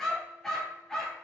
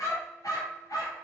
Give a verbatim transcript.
(no speech)